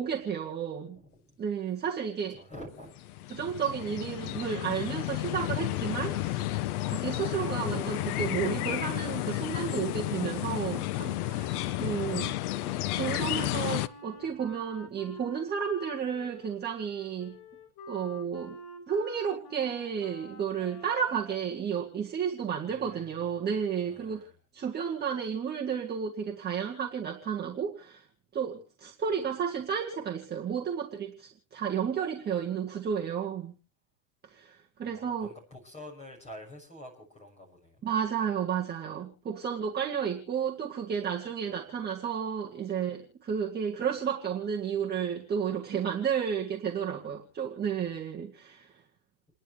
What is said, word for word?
보게 돼요. 네. 사실 이게 부정적인 일임을 알면서 시작을 했지만 자기 스스로가 완전 그렇게 몰입을 하는 그 순간도 오게 되면서 음 그러면서 어떻게 보면 이 보는 사람들을 굉장히 어 흥미롭게 이거를 따라가게 이 여 이 시리즈도 만들거든요. 네. 그리고 주변 간의 인물들도 되게 다양하게 나타나고 또 스토리가 사실 짜임새가 있어요. 모든 것들이 다 연결이 되어 있는 구조예요. 그래서 뭔가 복선을 잘 회수하고 그런가 보네요. 맞아요, 맞아요. 복선도 깔려 있고 또 그게 나중에 나타나서 이제 그게 그럴 수밖에 없는 이유를 또 이렇게 만들게 되더라고요. 좀 네.